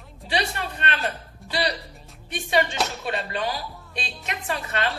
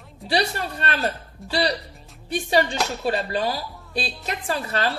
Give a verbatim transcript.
deux cents grammes de pistil de chocolat blanc et quatre cents grammes